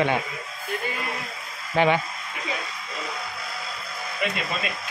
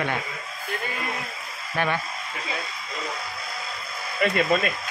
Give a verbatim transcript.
นั่นแหละได้ไหมไปเสียบบนดิ